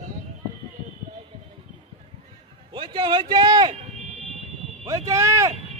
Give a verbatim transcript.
হয়েছে হয়েছে হয়েছে